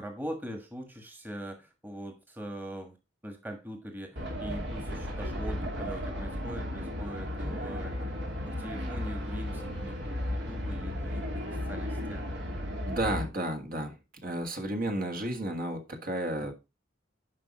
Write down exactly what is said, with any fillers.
работаешь, учишься вот, э, то есть в компьютере, и плюс еще даже отдых, когда у тебя происходит, происходит в этом, в телефоне, в рилсах, в "Ютубе" или в каких-то социальных сетях. Да, да, да. Э, современная жизнь, она вот такая